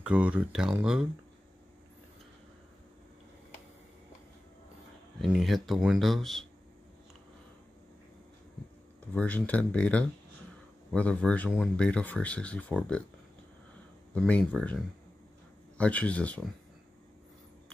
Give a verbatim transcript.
Go to download. And you hit the Windows, the version ten beta, or the version one beta for sixty-four bit, the main version. I choose this one.